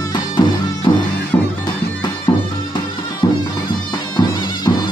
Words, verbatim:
(no speech)